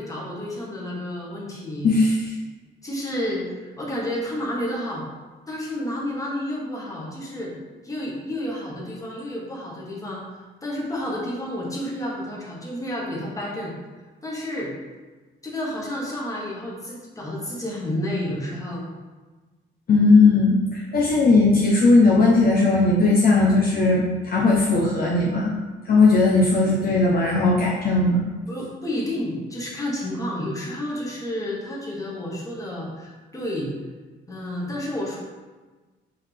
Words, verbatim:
找我对象的那个问题，就是我感觉他哪里都好，但是哪里哪里又不好，就是又又有好的地方，又有不好的地方，但是不好的地方我就是要和他吵，就是要给他掰正，但是这个好像上来以后自己搞得自己很累，有时候。嗯，但是你提出你的问题的时候，你对象就是他会符合你吗？他会觉得你说的是对的吗？然后改正吗？不不一定，就是看情况。有时候就是他觉得我说的对，嗯、但是我说